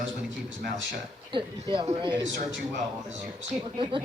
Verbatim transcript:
knows when to keep his mouth shut. Yeah, right. And it served you well all these years.